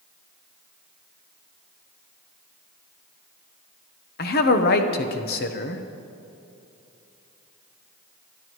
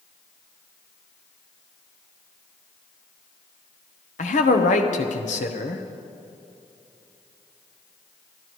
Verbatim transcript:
I have a right to consider.